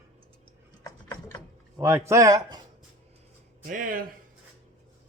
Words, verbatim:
like that. And